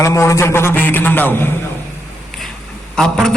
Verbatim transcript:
മോളും ചിലപ്പോ അത് ഉപയോഗിക്കുന്നുണ്ടാവും. അപ്പുറത്ത്